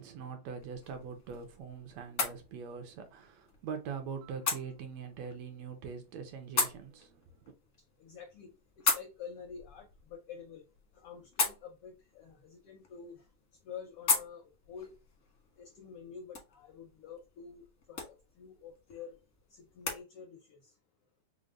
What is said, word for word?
It's not uh, just about uh, foams and uh, spears, uh, but about uh, creating entirely new taste sensations. Exactly. It's like culinary art, but edible. I'm still a bit uh, hesitant to splurge on a whole tasting menu, but I would love to try a few of their signature dishes.